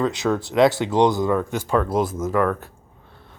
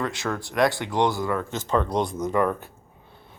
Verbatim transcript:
favorite shirts. It actually glows in the dark. This part glows in the dark.